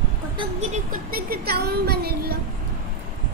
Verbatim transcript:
কতক গিরি করতে কেমন বানাইলো।